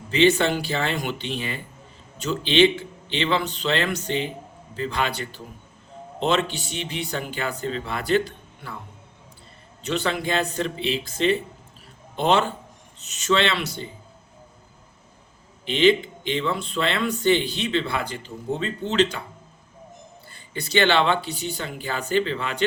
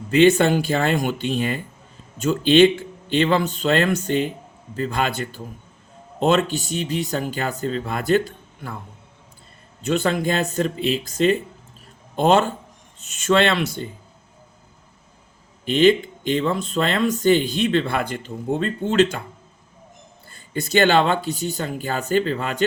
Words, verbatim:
वे संख्याएं होती हैं जो एक एवं स्वयं से विभाजित हों और किसी भी संख्या से विभाजित ना हो। जो संख्याएं सिर्फ एक से और स्वयं से, एक एवं स्वयं से ही विभाजित हों, वो भी पूर्णतः, इसके अलावा किसी संख्या से विभाजित